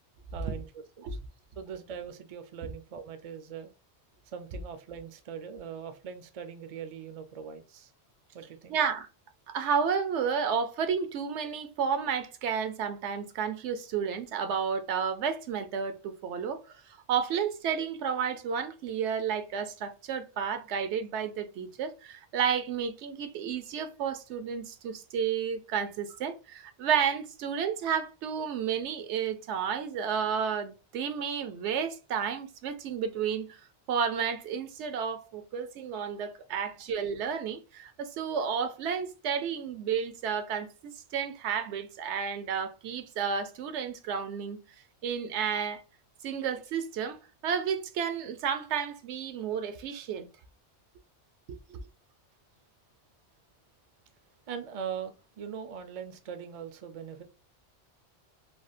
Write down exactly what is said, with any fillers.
uh, in yourselves. So this diversity of learning format is uh, something offline study uh, offline studying really you know provides. What do you think? Yeah. However, offering too many formats can sometimes confuse students about uh, which method to follow. Offline studying provides one clear, like a structured path guided by the teacher, like making it easier for students to stay consistent. When students have too many uh, choice, uh, they may waste time switching between formats instead of focusing on the actual learning. So, offline studying builds uh, consistent habits and uh, keeps uh, students grounding in a single system, uh, which can sometimes be more efficient. And uh, you know online studying also benefit